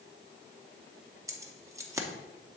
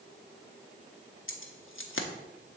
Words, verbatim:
(no speech)